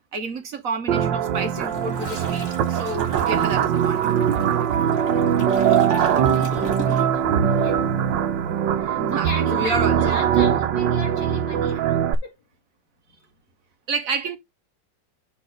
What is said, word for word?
I can mix a combination of spicy food with the sweet. So yeah, that's the one. Can you We are add also gulab jamun with your chili paneer? like I can